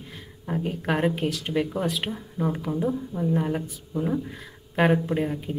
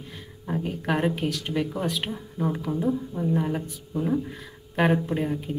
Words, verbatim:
ಹಾಗೆ ಖಾರಕ್ಕೆ ಎಷ್ಟು ಬೇಕೋ ಅಷ್ಟು ನೋಡಿಕೊಂಡು ಒಂದು ನಾಲ್ಕು ಸ್ಪೂನು ಖಾರದ ಪುಡಿ ಹಾಕಿದ್ದೀನಿ.